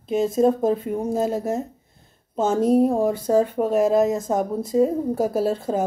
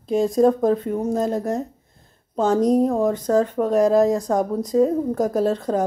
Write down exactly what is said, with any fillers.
कि सिर्फ परफ्यूम ना लगाएं, पानी और सर्फ वगैरह या साबुन से उनका कलर ख़राब